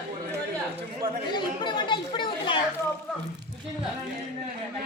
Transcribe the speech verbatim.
இப்படி வந்தா இப்படி ஊத்தலாம்.